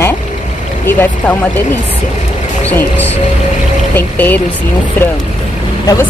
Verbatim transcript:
né? E vai ficar uma delícia, gente. Temperozinho frango. Pra você